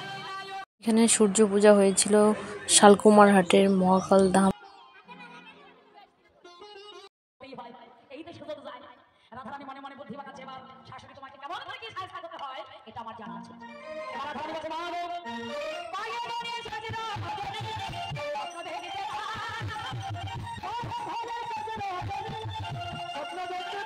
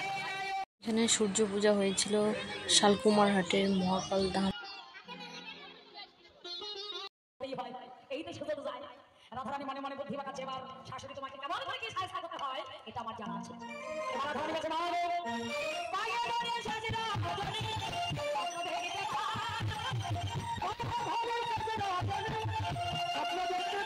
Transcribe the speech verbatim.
এখানে সূর্য পূজা হয়েছিল শালকুমারহাটের মহাকাল ধাম।